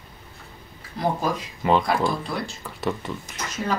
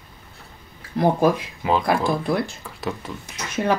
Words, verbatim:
Mocovi, Mocovi cartofi dulci, cartofi dulci și lapte.